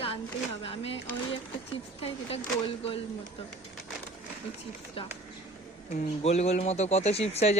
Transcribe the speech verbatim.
আনতেই হবে। আমি ওই একটা চিপস খাই যেটা গোল গোল মতো, ওই চিপসটা গোল গোল মতো। কত চিপস চাই?